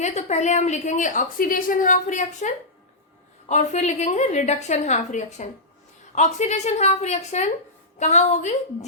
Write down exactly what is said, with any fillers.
तो पहले हम लिखेंगे ऑक्सीडेशन हाफ रिएक्शन और फिर लिखेंगे reduction half reaction. Oxidation half reaction कहाँ होगी?